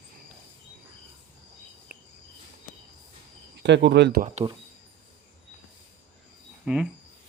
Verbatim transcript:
काय करू राहील तू हातोर? हं?